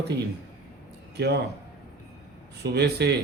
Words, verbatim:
क्या सुबह से